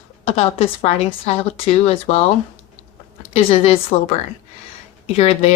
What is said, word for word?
about this writing style too as well is it is slow burn. You're there